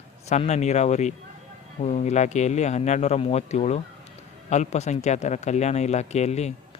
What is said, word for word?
ಸಣ್ಣ ನೀರಾವರಿ ಇಲಾಖೆಯಲ್ಲಿ ಹನ್ನೆರಡು ನೂರ ಮೂವತ್ತೇಳು, ಅಲ್ಪಸಂಖ್ಯಾತರ ಕಲ್ಯಾಣ ಇಲಾಖೆಯಲ್ಲಿ